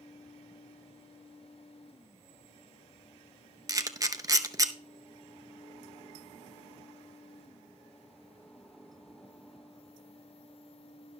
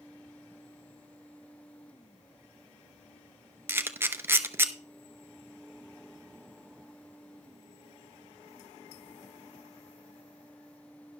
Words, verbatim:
(no speech)